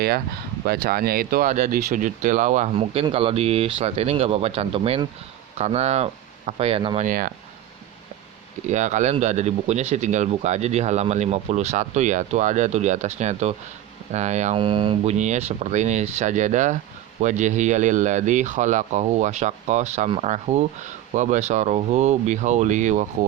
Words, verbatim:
ya. Bacaannya itu ada di sujud tilawah. Mungkin kalau di slide ini nggak Bapak cantumin karena apa ya namanya, ya kalian udah ada di bukunya sih, tinggal buka aja di halaman lima puluh satu ya. Tuh ada tuh di atasnya tuh. Nah, yang bunyinya seperti ini. Sajadah wajhiya lilladzi khalaqahu wa syaqqa sam'ahu wa basaruhu bihaulihi wa